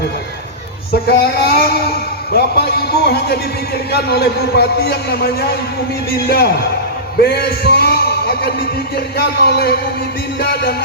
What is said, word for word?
Sekarang Bapak Ibu hanya dipikirkan oleh Bupati yang namanya Ibu Umi Dinda. Besok akan dipikirkan oleh Umi Dinda dan